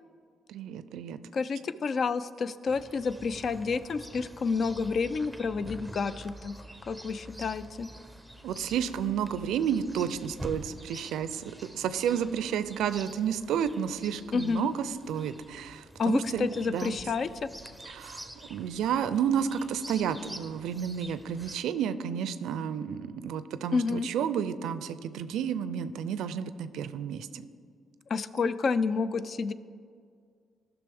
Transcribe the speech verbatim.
Привет, привет. Скажите, пожалуйста, стоит ли запрещать детям слишком много времени проводить в гаджетах? Как вы считаете? Вот слишком много времени точно стоит запрещать. Э, Совсем запрещать гаджеты не стоит, но слишком Мгм. много стоит. А Потому вы, что, кстати, да, запрещаете? я, ну, у нас как-то стоят э, временные ограничения, конечно, м, вот, потому что Мгм. учеба и там всякие другие моменты, они должны быть на первом месте. А сколько они могут сидеть?